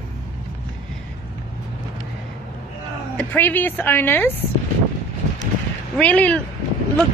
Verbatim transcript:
The previous owners really looked